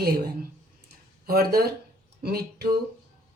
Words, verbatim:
લેવાનું. હળદર, મીઠું,